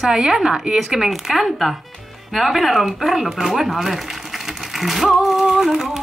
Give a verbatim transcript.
Sayana, y es que me encanta. Me da pena romperlo, pero bueno, a ver. No, no, no.